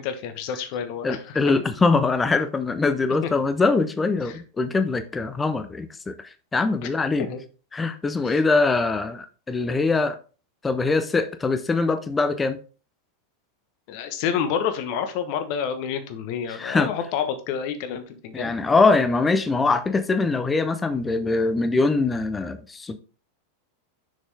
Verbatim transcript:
انت فيها مش زود شويه اللي هو ال ال آه، أنا عارف أمّا أنزّل قطة ما تزوّد شوية ونجيب لك هامر إكس يا عم بالله عليك اسمه إيه ده اللي هي طب هي الس طب الSeven بقى بتتباع بكام؟ لأ الSeven برّه في المعرفش هو بمعرض بقى مليون تمنمية باحط عبط كده أي كلام في الفنجان. يعني آه، يعني ما ماشي ما هو على فكرة الSeven لو هي مثلًا ب بمليون ست